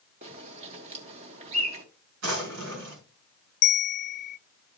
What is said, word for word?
(no speech)